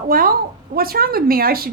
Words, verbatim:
Well, what's wrong with me? I should